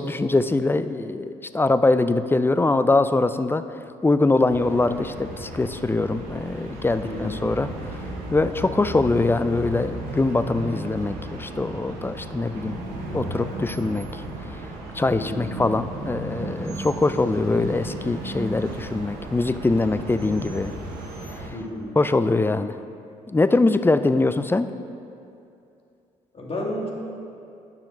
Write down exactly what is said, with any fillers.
düşüncesiyle işte arabayla gidip geliyorum ama daha sonrasında uygun olan yollarda işte bisiklet sürüyorum e, geldikten sonra. Ve çok hoş oluyor yani böyle gün batımını izlemek, işte orada işte ne bileyim oturup düşünmek, çay içmek falan. E, çok hoş oluyor böyle eski şeyleri düşünmek, müzik dinlemek dediğin gibi. Hoş oluyor yani. Ne tür müzikler dinliyorsun sen? Ben